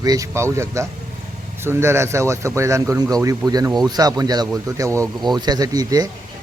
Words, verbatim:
वेश पाहू शकता. सुंदर असं वस्त्र परिधान करून गौरी पूजन वौसा आपण ज्याला बोलतो त्या वौस्यासाठी इथे